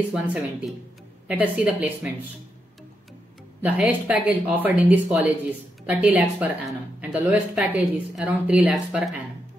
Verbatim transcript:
is one seventy. Let us see the placements. The highest package offered in this college is thirty lakhs per annum and the lowest package is around three lakhs per annum.